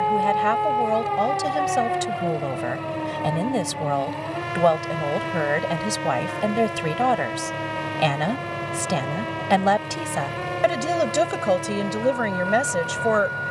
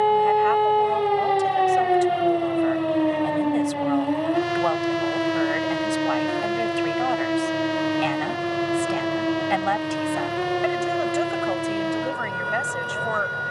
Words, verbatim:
who had half a world all to himself to rule over, and in this world dwelt an old herd and his wife and their three daughters, Anna, Stana, and Laptisa. I had a deal of difficulty in delivering your message, for